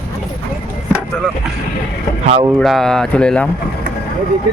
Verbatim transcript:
হাওড়া চলে এলাম।